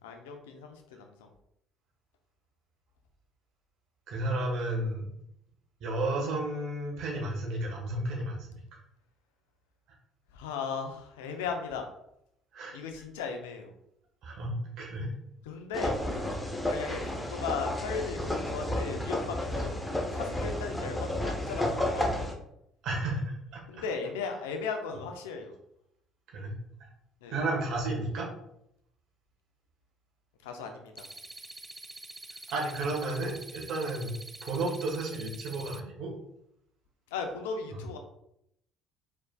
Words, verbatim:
안경 낀 삼십 대 남성. 그 사람은 여성 팬이 많습니까? 남성 팬이 많습니까? 아, 애매합니다. 이거 진짜 애매해요. 아, 그래? 근데 뭔가 사회적인 것을 기억하면서 근데 애매, 애매한 건 확실해요. 그래? 네. 그 사람 가수입니까? 가수 아닙니다. 아니 그러면은 일단은 본업도 사실 유튜버가 아니고? 아 본업이 유튜버